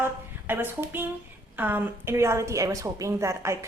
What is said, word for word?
I was hoping, um, in reality, I was hoping that I